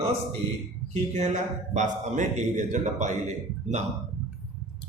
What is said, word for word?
plus ए ठीक है ला बस हमें ए रिजल्ट पाइले ना